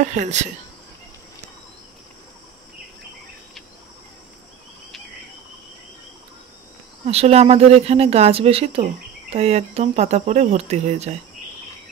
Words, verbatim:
ফেলছে। আসলে আমাদের এখানে গাছ বেশি তো, তাই একদম পাতা পড়ে ভর্তি হয়ে যায়।